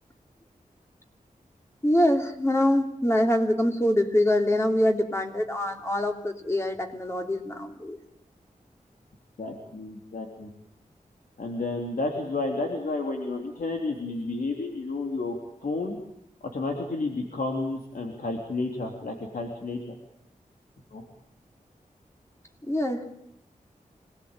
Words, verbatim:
Yes, you know, life has become so difficult. You know, we are dependent on all of such A I technologies nowadays. Exactly, exactly. And then that is why that is why when your internet is misbehaving, you know, your phone automatically becomes um calculator, like a calculator. You know? Yes,